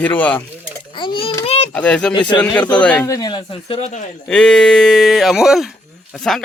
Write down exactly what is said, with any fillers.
हिरवा आता ह्याचं मिश्रण करतात आहे. ए अमोल सांग